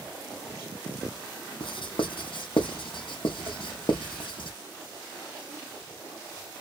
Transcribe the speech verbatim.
(no speech)